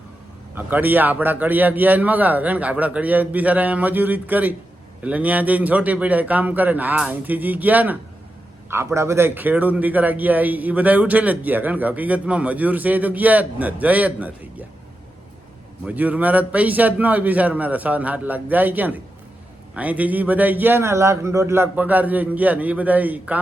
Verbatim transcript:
આ કડિયા આપણા કડિયા ગયા ને મગાવે, કારણ કે આપણા કડિયા બિચારા અહીંયા મજૂરી જ કરી એટલે ત્યાં જઈને છોટી પડ્યા કામ કરે ને. હા, અહીંથી જે ગયા ને આપણા બધા ખેડૂત દીકરા ગયા એ બધા ઉઠેલે જ ગયા, કારણ કે હકીકતમાં મજૂર છે એ તો ગયા જ નથી, જઈ જ નથી ગયા. મજૂર મારા પૈસા જ ન હોય બિચારા, મારા છ સાત લાખ જાય ક્યાંથી? અહીંથી જે બધા ગયા ને લાખ દોઢ લાખ પગાર જોઈને ગયા ને એ બધા કામ